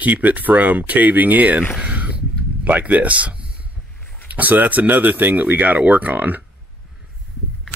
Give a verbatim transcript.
keep it from caving in like this. So that's another thing that we got to work on.